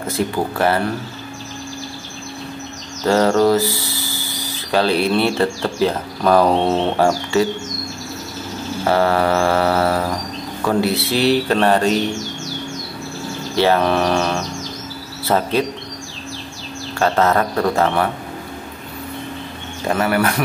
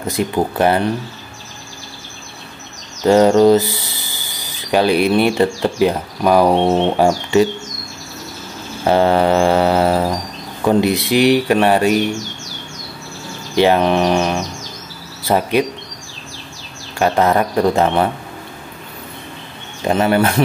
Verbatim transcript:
kesibukan. Terus kali ini tetap ya mau update uh, kondisi kenari yang sakit, katarak terutama, karena memang